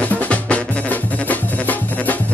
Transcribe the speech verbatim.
(no speech)